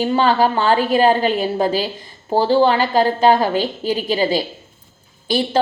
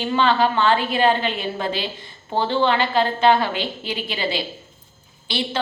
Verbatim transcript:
சிம்மாக மாறுகிறார்கள் என்பது பொதுவான கருத்தாகவே இருக்கிறது. இத்த